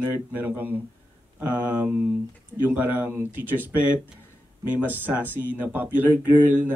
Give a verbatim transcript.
nerd, meron kang um, yung parang teacher's pet, may mas sassy na popular girl na